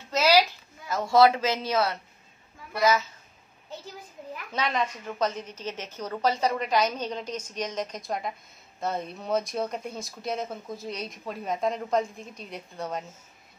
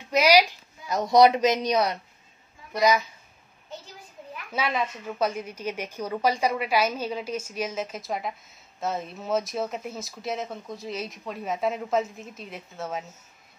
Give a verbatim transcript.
पेट और hot banyan पूरा ना ना रूपाल दीदी टी देखियो रूपाल तार गोटे टाइम हो गला सीरियल देखे छुआटा तो मो झील के हिंसकुटिया देखन कौच ये पढ़ा तारे रूपाल दीदी की टीवी देखते दबानी